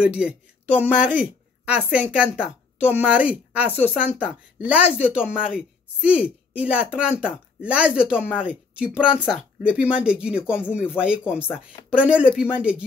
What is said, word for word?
Ton mari a cinquante ans, ton mari a soixante ans, l'âge de ton mari, si il a trente ans, l'âge de ton mari, tu prends ça, le piment de Guinée, comme vous me voyez comme ça. Prenez le piment de Guinée.